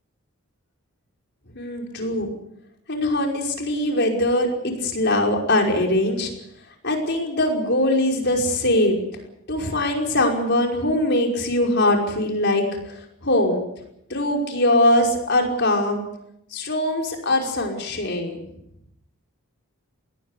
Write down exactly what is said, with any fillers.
Hmm, true. And honestly, whether it's love or arranged, I think the goal is the same, to find someone who makes your heart feel like home through chaos or calm, storms or sunshine.